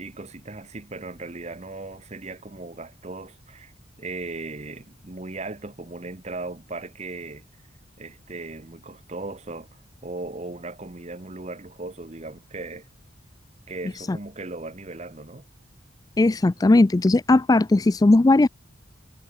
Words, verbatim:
y cositas así, pero en realidad no sería como gastos eh, muy altos como una entrada a un parque este, muy costoso o, o una comida en un lugar lujoso, digamos que, que eso Exact- como que lo va nivelando, ¿no? Exactamente. Entonces, aparte, si somos varias,